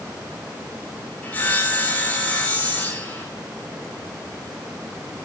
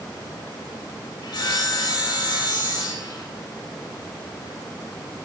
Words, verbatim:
(no speech)